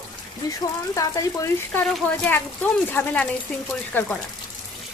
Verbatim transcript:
ভীষণ তাড়াতাড়ি পরিষ্কারও হয়ে যায়, একদম ঝামেলা নেই সিঙ্ক পরিষ্কার করা।